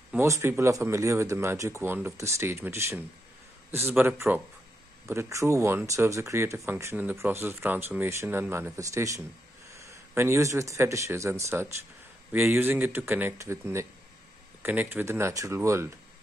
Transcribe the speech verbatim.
Most people are familiar with the magic wand of the stage magician. This is but a prop, but a true wand serves a creative function in the process of transformation and manifestation. When used with fetishes and such, we are using it to connect with, connect with the natural world.